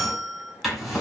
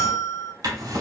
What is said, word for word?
(no speech)